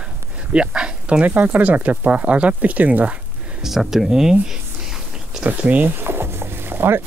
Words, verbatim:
いや、利根川からじゃなくてやっぱ上がってきてるんだ。ちょっと待ってね。ちょっと待ってね。あれ